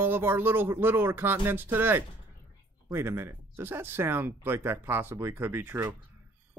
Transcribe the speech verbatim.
all of our little littler continents today. Wait a minute. Does that sound like that possibly could be true?